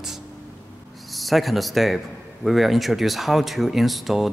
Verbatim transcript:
Second step, we will introduce how to install